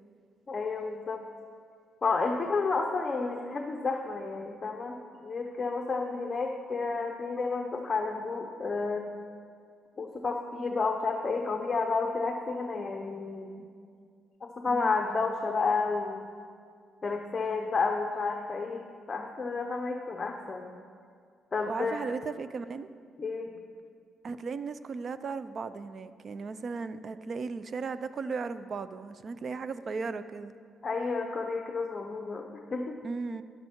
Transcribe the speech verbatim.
أيوه بالضبط. ما هو الفكرة إن أنا أصلًا يعني مش باحب الزحمة يعني فاهمة، غير كده مثلًا هناك تلاقيني دايمًا باصحى على هدوء آآ، وصوت عصافير بقى ومش عارفة إيه، طبيعة بقى وكده عكس هنا يعني أصحى مع الدوشة بقى وكلاكسات بقى ومش عارفة إيه، فحاسة إن ده فاهمة يكون أحسن. طب وعارفة حلاوتها في ايه كمان؟ إيه؟ هتلاقي الناس كلها تعرف بعض هناك، يعني مثلا هتلاقي الشارع ده كله يعرف بعضه عشان هتلاقي حاجة صغيرة كده. أيوه قرية كده صغنونة. امم